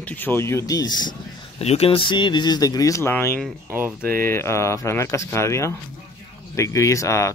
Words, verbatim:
To show you this, as you can see, this is the grease line of the uh, Franel Cascadia. The grease uh,